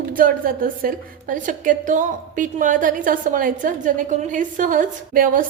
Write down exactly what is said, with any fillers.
खूप जड जात असेल तर शक्यतो पीठ मळतानाच असं म्हणायचं जेणेकरून हे सहज व्यवस्थित